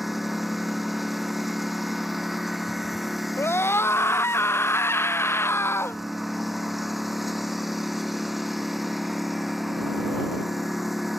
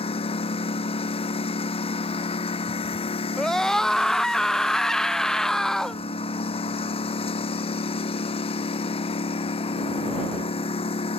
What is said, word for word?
(no speech)